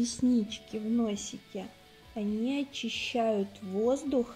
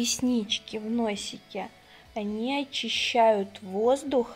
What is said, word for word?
Реснички в носике, они очищают воздух